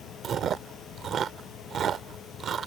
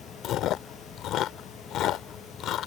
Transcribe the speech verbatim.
(no speech)